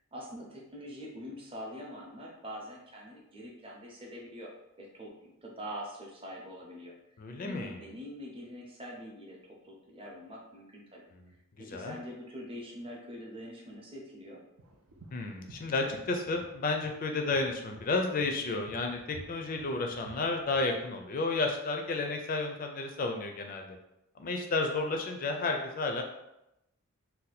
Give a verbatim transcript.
Aslında teknolojiye uyum sağlayamayanlar bazen kendini geri planda hissedebiliyor ve toplulukta daha az söz sahibi olabiliyor. Öyle Yine de mi? deneyim ve geleneksel bilgiyle toplulukta yer bulmak mümkün tabii. Hımm, Peki güzel. sence bu tür değişimler köyde dayanışmayı nasıl etkiliyor? Hımm. Şimdi açıkçası bence köyde dayanışma biraz değişiyor. Yani teknolojiyle uğraşanlar daha yakın oluyor. Yaşlılar geleneksel yöntemleri savunuyor genelde. Ama işler zorlaşınca herkes hala